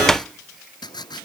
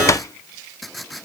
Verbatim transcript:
(no speech)